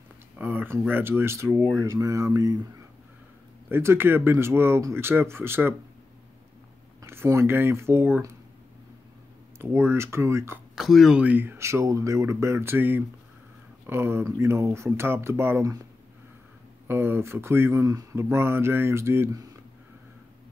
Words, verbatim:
Uh, congratulations to the Warriors, man. I mean, they took care of business well, except except for in Game Four. The Warriors clearly clearly showed that they were the better team. Uh, you know, from top to bottom. Uh, for Cleveland, LeBron James did